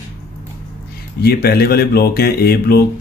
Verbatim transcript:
ये पहले वाले ब्लॉक हैं, ए ब्लॉक